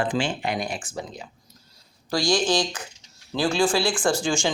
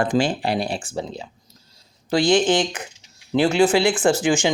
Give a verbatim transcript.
साथ में N A x बन गया। तो ये एक न्यूक्लियोफिलिक सब्स्टिट्यूशन